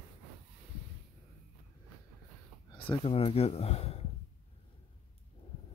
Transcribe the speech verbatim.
I think I'm gonna get